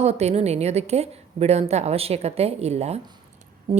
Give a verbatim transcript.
ಹೊತ್ತೇನು ನೆನೆಯೋದಕ್ಕೆ ಬಿಡೋವಂಥ ಅವಶ್ಯಕತೆ ಇಲ್ಲ.